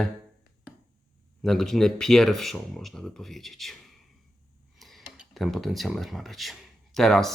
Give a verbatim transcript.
na godzinę pierwszą, można by powiedzieć. Ten potencjometr ma być. Teraz